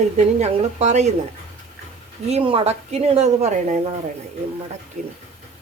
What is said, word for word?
ഇതിന് ഞങ്ങൾ പറയുന്നത് ഈ മടക്കിനാണ് അത് പറയണേന്ന് പറയണേ. ഈ മടക്കിന്